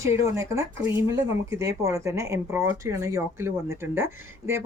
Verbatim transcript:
Shade വന്നേക്കുന്ന ക്രീമിൽ നമുക്ക് ഇതേപോലെ തന്നെ എംബ്രോയിഡറി ആണ് യോക്കിൽ വന്നിട്ടുണ്ട്. ഇതേപോലെ